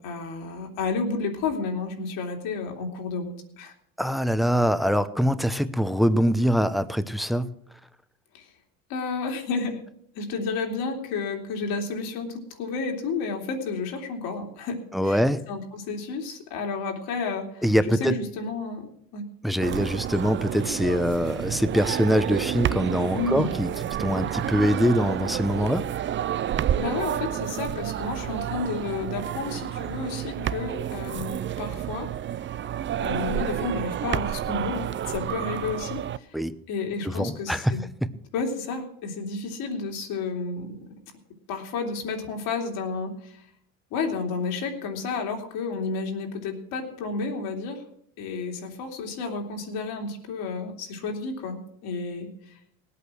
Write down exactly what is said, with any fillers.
à à aller au bout de l'épreuve même, hein. Je me suis arrêtée, heu, en cours de route. Ah là là! Alors comment tu as fait pour rebondir a après tout ça? Heu, je te dirais bien que que j'ai la solution toute trouvée et tout, mais en fait, je cherche encore, hein. C'est Ouais. un processus. Alors après, heu, Et il y a je sais que peut-être justement ouais. bah, j'allais dire justement peut-être ces, heu, ces personnages de films comme dans Encore Mmh. qui qui qui t'ont un petit peu aidé dans dans ces moments-là? Bah, ouais, en fait, c'est ça parce que moi, je suis en train de d'apprendre, si tu veux, aussi que, hem, parfois, heu, bah, des fois, on n'arrive pas à avoir ce qu'on veut. Ça peut arriver aussi Oui, et et je pense souvent. que c'est ouais, c'est ça et c'est difficile de se, mmh, parfois de se mettre en face d'un ouais, d'un d'un échec comme ça, alors qu'on n'imaginait peut-être pas de plan B, on va dire et ça force aussi à reconsidérer un petit peu, heu, ses choix de vie, quoi et